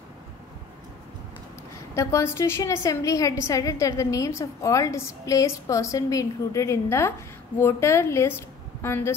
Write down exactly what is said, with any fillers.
The Constitution Assembly had decided that the names of all displaced persons be included in the voter list on the